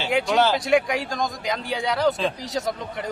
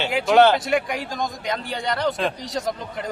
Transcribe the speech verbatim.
ये चीज पिछले कई दिनों से ध्यान दिया जा रहा है, उसके पीछे सब लोग खड़े